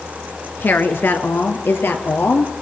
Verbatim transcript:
Harry, is that all? Is that all?